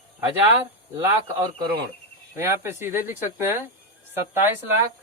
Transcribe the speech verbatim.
हजार, लाख और करोड़। तो यहाँ पे सीधे लिख सकते हैं सत्ताईस लाख